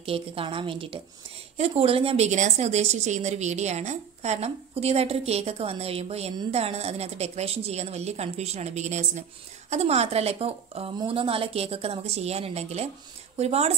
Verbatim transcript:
Cake കാണാൻ വേണ്ടിയിട്ട്. ഇത് കൂടുതലും ഞാൻ ബിഗിനേഴ്സിനെ ഉദ്ദേശിച്ച് ചെയ്യുന്നൊരു വീഡിയോ ആണ്. കാരണം പുതിയതായിട്ടൊരു കേക്കൊക്കെ വന്നു കഴിയുമ്പോൾ എന്താണ് അതിനകത്ത് ഡെക്കറേഷൻ ചെയ്യാന്ന് വലിയ കൺഫ്യൂഷനാണ് ബിഗിനേഴ്സിന്. അത് മാത്രമല്ല, ഇപ്പോൾ മൂന്നോ നാലോ കേക്കൊക്കെ നമുക്ക് ചെയ്യാനുണ്ടെങ്കിൽ ഒരുപാട്